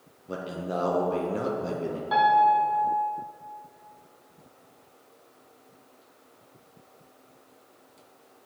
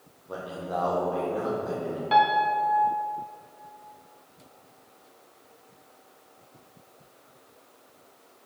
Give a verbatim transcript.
What and thou may not have been in.